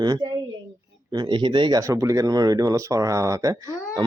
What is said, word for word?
এইখিনিতে গাছৰ পুলি কেইটামান ৰুই দিম অলপ চৰহা হোৱাকৈ।